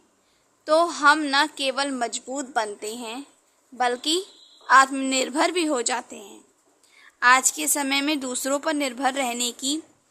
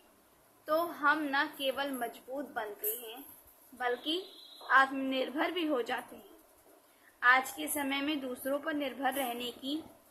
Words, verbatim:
तो हम न केवल मजबूत बनते हैं बल्कि आत्मनिर्भर भी हो जाते हैं। आज के समय में दूसरों पर निर्भर रहने की